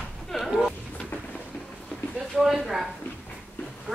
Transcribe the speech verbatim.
Just roll and grab.